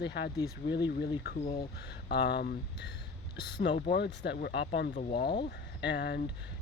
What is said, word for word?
They had these really, really cool um, snowboards that were up on the wall, and